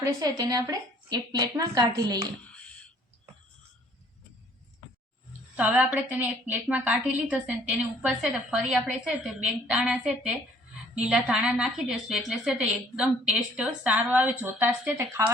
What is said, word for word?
આપણે છે તેને આપણે એક પ્લેટમાં કાઢી લઈએ। તો હવે આપણે તેને એક પ્લેટમાં કાઢી લીધો છે ને તેની ઉપર છે તો ફરી આપણે છે તે બે દાણા છે તે લીલા ધાણા નાખી દઈશું, એટલે છે તે એકદમ ટેસ્ટ સારો આવે, જોતા જ છે તે ખાવા